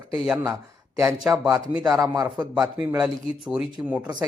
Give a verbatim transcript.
यांना त्यांच्या बातमीदारामार्फत बातमी मिळाली की चोरीची मोटरसायकल